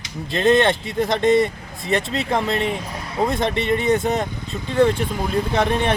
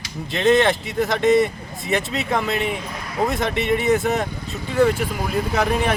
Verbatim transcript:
ਜਿਹੜੇ ਐਸਟੀ ਤੇ ਸਾਡੇ ਸੀਐਚਪੀ ਕਾਮੇ ਨੇ ਉਹ ਵੀ ਸਾਡੀ ਜਿਹੜੀ ਇਸ ਛੁੱਟੀ ਦੇ ਵਿੱਚ ਸਮੂਲੀਅਤ ਕਰ ਰਹੇ ਨੇ।